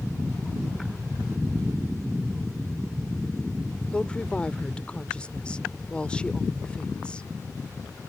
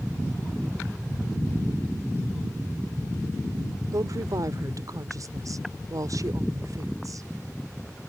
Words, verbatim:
Both revive her to consciousness while she only thinks.